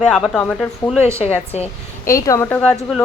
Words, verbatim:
আবার টমেটোর ফুলও এসে গেছে। এই টমেটো গাছগুলো